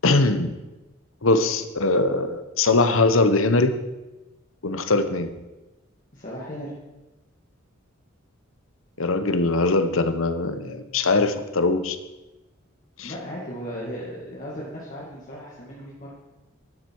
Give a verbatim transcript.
بص، آه صلاح، هازارد، هنري، ونختار اتنين. بصراحة يعني. يا راجل هازارد انا ما مش عارف ما اختاروش. لا عادي، هو هازارد نفسه عارف ان صلاح احسن منه مية مرة.